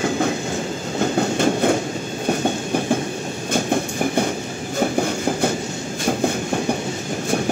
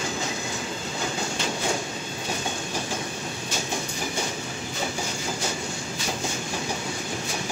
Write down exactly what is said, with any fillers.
(no speech)